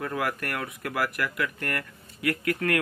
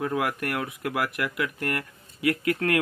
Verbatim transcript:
करवाते हैं और उसके बाद चेक करते हैं ये कितनी